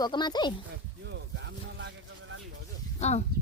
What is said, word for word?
भएकोमा चाहिँ यो घाम नलागेको बेला नि हो